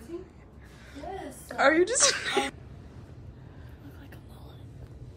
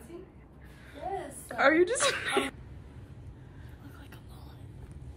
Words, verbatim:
Yes. Are you just?